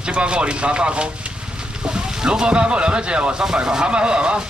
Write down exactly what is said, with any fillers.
七百块，你三百块。萝卜干够两要一个无？三百块，还蛮好啊吗？